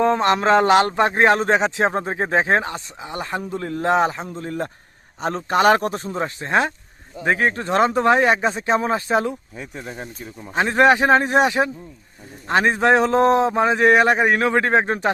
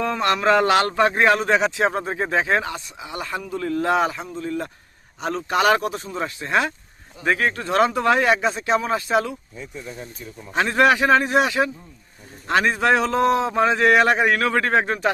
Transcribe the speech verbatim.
আমরা লাল পাগড়ি আলু দেখাচ্ছি আপনাদেরকে, দেখেন আলহামদুলিল্লাহ আলহামদুলিল্লাহ আলু কালার কত সুন্দর আসছে। হ্যাঁ দেখি একটু ঝরান তো ভাই, এক গাছে কেমন আসছে আলু দেখেন কিরকম। আনিস ভাই আসেন, আনিস ভাই আসেন। আনিস ভাই হলো মানে যে এলাকার ইনোভেটিভ একজন